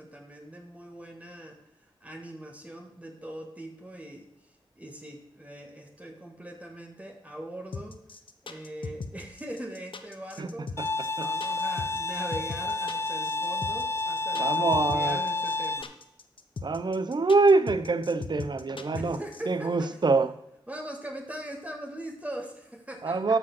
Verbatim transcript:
También de muy buena animación de todo tipo y, y sí, eh, estoy completamente a bordo eh, de este barco. Vamos a navegar hasta el fondo, hasta la profundidad de este tema. Vamos, uy, me encanta el tema, mi hermano, qué gusto. Vamos, capitán, estamos listos. Vamos.